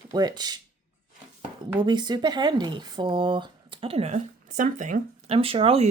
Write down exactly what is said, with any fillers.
which will be super handy for, I don't know, something. I'm sure I'll use